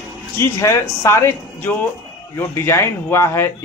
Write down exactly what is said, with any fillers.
चीज़ है। सारे जो जो डिजाइन हुआ है